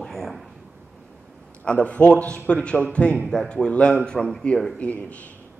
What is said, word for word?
Him. And the fourth spiritual thing that we learn from here is